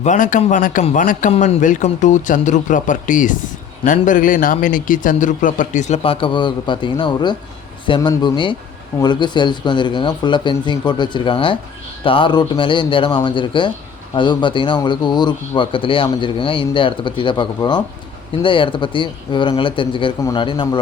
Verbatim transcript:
வணக்கம் வணக்கம் வணக்கம் and welcome to Chandru properties. நண்பர்களே, நாம் இன்றைக்கி சந்துரு ப்ராப்பர்ட்டிஸில் பார்க்க போகிறது பார்த்திங்கன்னா ஒரு செம்மன் பூமி உங்களுக்கு சேல்ஸுக்கு வந்திருக்குங்க. ஃபுல்லாக ஃபென்சிங் போட்டு வச்சுருக்காங்க. தார் ரோட்டு மேலேயே இந்த இடம் அமைஞ்சிருக்கு. அதுவும் பார்த்திங்கன்னா உங்களுக்கு ஊருக்கு பக்கத்துலேயே அமைஞ்சிருக்குங்க. இந்த இடத்த பற்றி தான் பார்க்க போகிறோம். இந்த இடத்த பற்றி விவரங்களை தெரிஞ்சுக்கிறதுக்கு முன்னாடி நம்மளோட